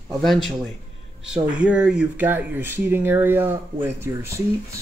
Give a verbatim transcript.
eventually. So here you've got your seating area with your seats.